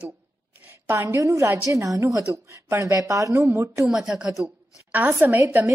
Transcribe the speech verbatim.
હતું. પાંડ્યોનું રાજ્ય નાનું હતું, પણ વેપારનું મોટું મથક હતું. આ સમયે તમે